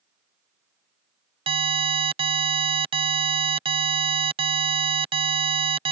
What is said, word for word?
(no speech)